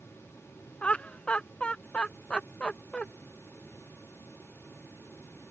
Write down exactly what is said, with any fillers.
(no speech)